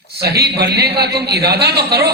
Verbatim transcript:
सही बनने का तुम इरादा तो करो।